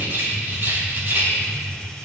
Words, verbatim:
(no speech)